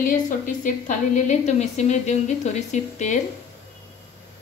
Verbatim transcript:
लिए छोटी सी एक थाली ले लें तो मैं इसी में दूंगी थोड़ी सी तेल